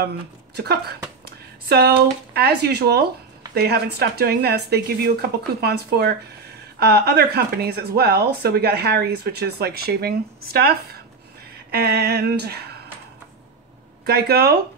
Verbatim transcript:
um, to cook. So as usual, they haven't stopped doing this. They give you a couple coupons for uh, other companies as well. So we got Harry's, which is like shaving stuff, and Geico,